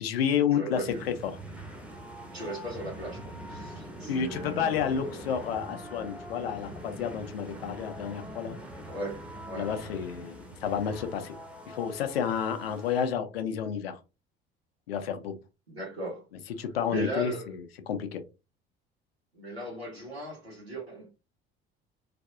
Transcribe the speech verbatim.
Juillet, août, là, c'est très fort. Tu restes pas sur la plage. Tu, tu peux pas aller à Luxor, à Swan, tu vois, la, la croisière dont tu m'avais parlé la dernière fois, là. Ouais. ouais. Là-bas, ça va mal se passer. Il faut, ça, c'est un, un voyage à organiser en hiver. Il va faire beau. D'accord. Mais si tu pars en mais été, c'est compliqué. Mais là, au mois de juin, je peux te dire,